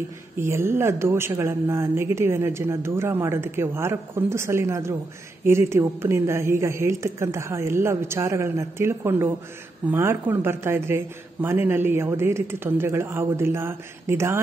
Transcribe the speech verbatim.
ಈ ಎಲ್ಲ ದೋಷಗಳನ್ನು ನೆಗೆಟಿವ್ ಎನರ್ಜಿನ ದೂರ ಮಾಡೋದಕ್ಕೆ ವಾರಕ್ಕೊಂದು ಸಲಿನಾದರೂ ಈ ರೀತಿ ಉಪ್ಪಿನಿಂದ ಈಗ ಹೇಳ್ತಕ್ಕಂತಹ ಎಲ್ಲ ವಿಚಾರಗಳನ್ನು ತಿಳ್ಕೊಂಡು ಮಾಡ್ಕೊಂಡು ಬರ್ತಾಯಿದ್ರೆ ಮನೆಯಲ್ಲಿ ಯಾವುದೇ ರೀತಿ ತೊಂದರೆಗಳು ಆಗೋದಿಲ್ಲ. ನಿಧಾನ